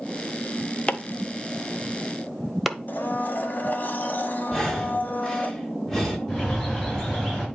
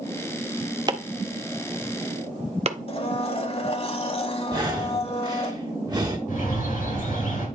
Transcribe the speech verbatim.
(no speech)